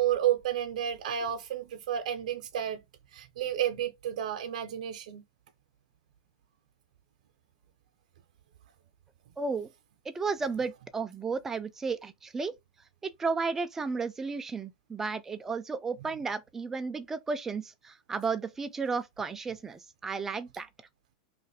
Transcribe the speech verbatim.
more open ended. I often prefer endings that leave a bit to the imagination. Oh, it was a bit of both, I would say, actually. It provided some resolution, but it also opened up even bigger questions about the future of consciousness. I like that.